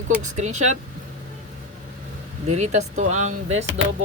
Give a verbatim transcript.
Kog screenshot diri tas to ang best do